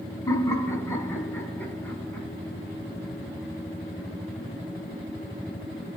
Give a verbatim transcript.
(no speech)